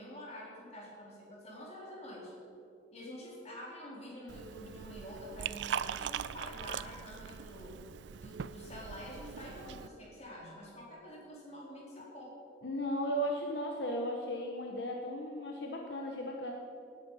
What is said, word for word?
um horário que encaixa pra você. Pode ser onze horas da noite. E a gente abre um vídeo no YouTube de um yoga pra gente lá, né, no âmbito do, do, do celular e a gente vai juntas. O que é que você acha? Mas qualquer coisa que você movimente seu corpo. Não, eu acho, nossa, eu achei uma ideia tão, achei bacana, achei bacana.